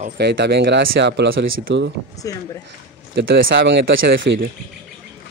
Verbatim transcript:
Ok, está bien, gracias por la solicitud. Siempre. Ustedes saben, esto es H D Filio.